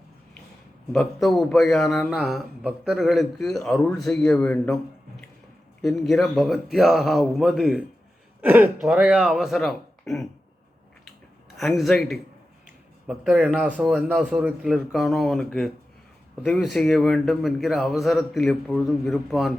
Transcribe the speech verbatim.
பக்த உபயானனா பக்தர்களுக்கு அருள் செய்ய வேண்டும் என்கிற பகத்யாக உமது துவரையா அவசரம் ஆங்ஸைட்டி. பக்தர் என்ன அசோ எந்த அசௌரியத்தில் இருக்கானோ அவனுக்கு உதவி செய்ய வேண்டும் என்கிற அவசரத்தில் எப்பொழுதும் இருப்பான்.